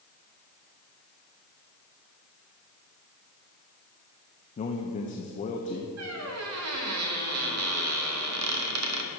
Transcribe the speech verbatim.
Knowing Vincent's loyalty.